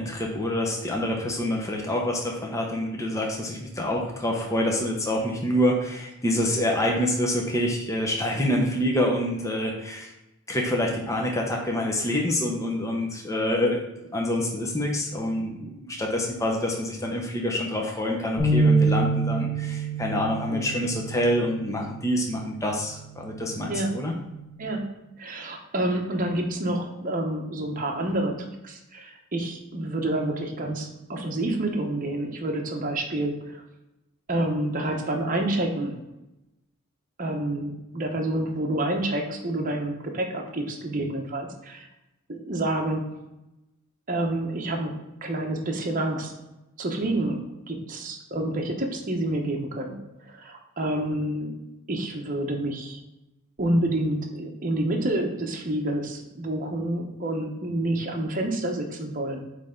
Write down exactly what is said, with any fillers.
Trip oder dass die andere Person dann vielleicht auch was davon hat und wie du sagst, dass ich mich da auch drauf freue, dass es jetzt auch nicht nur dieses Ereignis ist, okay, ich äh, steige in einen Flieger und äh, kriege vielleicht die Panikattacke meines Lebens und, und, und äh, ansonsten ist nichts. Und stattdessen quasi, dass man sich dann im Flieger schon drauf freuen kann, okay, wenn wir landen, dann, keine Ahnung, haben wir ein schönes Hotel und machen dies, machen das. Also das meinst Ja, du, oder? ja. Ähm, und dann gibt es noch ähm, so ein paar andere Tricks. Ich würde da wirklich ganz offensiv mit umgehen. Ich würde zum Beispiel ähm, bereits beim Einchecken ähm, der Person, wo du eincheckst, wo du dein Gepäck abgibst, gegebenenfalls, sagen, ähm, ich habe ein kleines bisschen Angst zu fliegen. Gibt es irgendwelche Tipps, die Sie mir geben können? Ähm, ich würde mich unbedingt in die Mitte des Fliegers buchen und nicht am Fenster sitzen wollen.